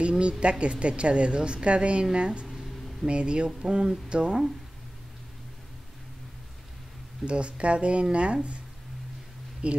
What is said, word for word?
limita que está hecha de dos cadenas, medio punto, dos cadenas y